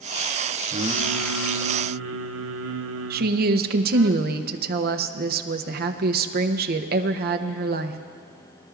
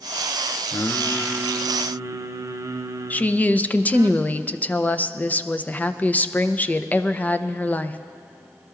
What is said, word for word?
She used continually to tell us this was the happiest spring she had ever had in her life.